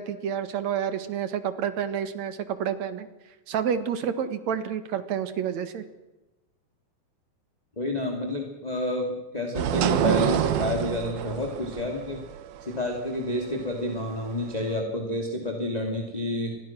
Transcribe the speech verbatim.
थी कि यार चलो यार इसने ऐसे कपड़े पहने, इसने ऐसे कपड़े पहने, सब एक दूसरे को इक्वल ट्रीट करते हैं उसकी वजह से। वही ना, मतलब अ, कह सकते हैं कि पहले सिखाया भी जाता था बहुत कुछ यार, मतलब सिखाया जाता था कि देश के प्रति भावना होनी चाहिए आपको, देश के प्रति लड़ने की